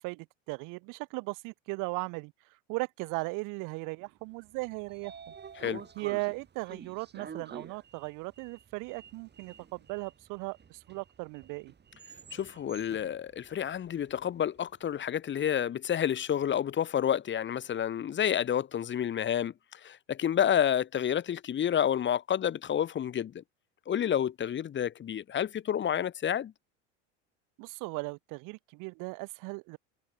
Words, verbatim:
فايدة التغيير بشكل بسيط كده وعملي، وركز على إيه اللي هيريحهم وإزاي هيريحهم. حلو. هي إيه التغيرات مثلا أو نوع التغيرات اللي في فريقك ممكن يتقبلها بسهولة بسهولة أكتر من الباقي؟ شوف هو ال الفريق عندي بيتقبّل أكتر الحاجات اللي هي بتسهّل الشغل أو بتوفّر وقت، يعني مثلًا زي أدوات تنظيم المهام، لكن بقى التغييرات الكبيرة أو المعقّدة بتخوّفهم جدًا. قُل لي لو التغيير ده كبير، هل في طرق معيّنة تساعد؟ بص، هو لو التغيير الكبير ده أسهل